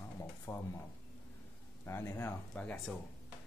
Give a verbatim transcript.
một form một đó, này thấy không, Bagasso